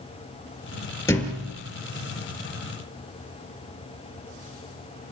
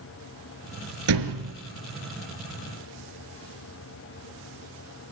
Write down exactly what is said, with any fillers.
(no speech)